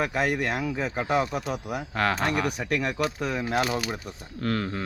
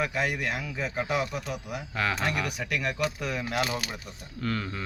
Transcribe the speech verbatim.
ಕಾಯಿದು ಹೆಂಗ್ ಕಟಾವ್ ಹಾಕೋತ ಹೋಗ್ತದ ಹಂಗಿದು ಸೆಟ್ಟಿಂಗ್ ಹಾಕೋತ್ ಮ್ಯಾಲ ಹೋಗ್ಬಿಡ್ತದ ಸರ್. ಹ್ಮ್ ಹ್ಮ್